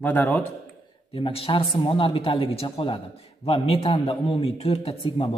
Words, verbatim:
vodorod demak sharsimon orbitalligicha qoladi va metanda umumiy to'rtta sigma